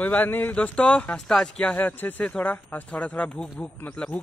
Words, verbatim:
कोई बात नहीं दोस्तों, नाश्ता आज किया है अच्छे से। थोड़ा आज थोड़ा थोड़ा भूख भूख मतलब भूख